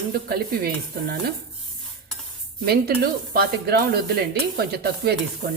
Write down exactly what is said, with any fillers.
రెండు కలిపి వేయిస్తున్నాను. మెంతులు పాతిక గ్రాములు వద్దులేండి, కొంచెం తక్కువే తీసుకోండి.